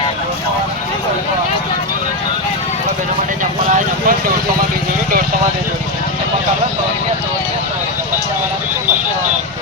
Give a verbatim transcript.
બેનો માટે ચપ્પલ આવે ચપ્પલ દોઢસો માં બે જોડી દોઢસો માં બે જોડી ચપ્પલ કાઢો સો રૂપિયા સો રૂપિયા સો રૂપિયા પચાસ વાળા